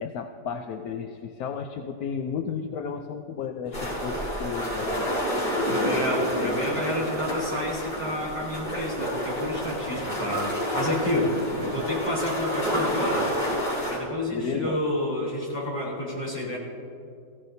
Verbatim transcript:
essa parte da inteligência artificial, mas tipo, tem muito vídeo de programação muito bom na internet. É, também a galera de Data Science está caminhando para isso, né? Porque alguma estatística para fazer aquilo. Eu tenho que fazer a conta agora. Depois a gente, eu, a gente troca, continua essa ideia.